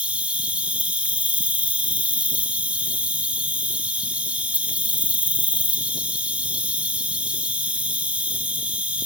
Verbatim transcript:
(no speech)